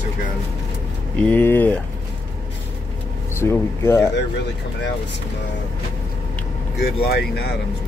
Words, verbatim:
So good. Yeah. See what we got. Yeah, they're really coming out with some uh, good lighting items.